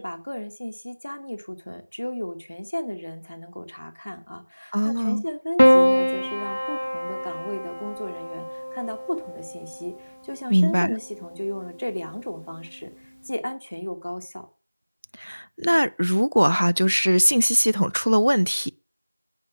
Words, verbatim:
把个人信息加密储存，只有有权限的人才能够查看啊。那权哦，限分级呢，则是让不同的岗位的工作人员看到不同的信息，就像明白。深圳的系统就用了这两种方式，既安全又高效。那如果哈，就是信息系统出了问题，